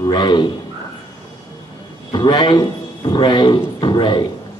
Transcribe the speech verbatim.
Pray. Pray, pray, pray.